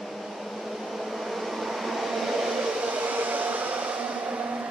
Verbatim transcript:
(no speech)